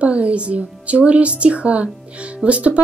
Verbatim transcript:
поэзию, теорию стиха, выступал